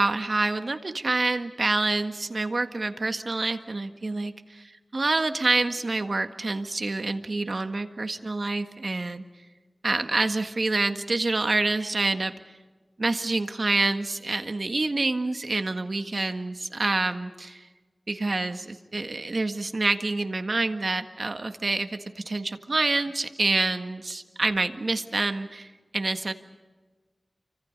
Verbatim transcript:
About how I would love to try and balance my work and my personal life. And I feel like a lot of the times my work tends to impede on my personal life. And um, as a freelance digital artist, I end up messaging clients a- in the evenings and on the weekends. Um, because it's- it, there's this nagging in my mind that uh, if they if it's a potential client and I might miss them in a sense